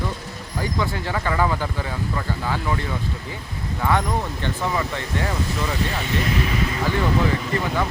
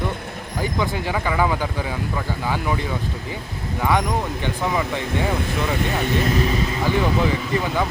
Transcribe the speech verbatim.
ಐದು ಪರ್ಸೆಂಟ್ ಜನ ಕನ್ನಡ ಮಾತಾಡ್ತಾರೆ ನನ್ನ ಪ್ರಕಾರ. ನಾನು ನೋಡಿರೋ ಅಷ್ಟರಲ್ಲಿ ನಾನು ಒಂದು ಕೆಲಸ ಮಾಡ್ತಾಯಿದ್ದೆ ಒಂದು ಸ್ಟೋರಲ್ಲಿ. ಅಲ್ಲಿ ಅಲ್ಲಿ ಒಬ್ಬ ವ್ಯಕ್ತಿ ಬಂದ